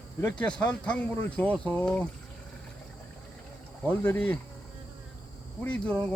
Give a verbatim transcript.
이렇게 설탕물을 주어서 벌들이 뿌리 들어오는 거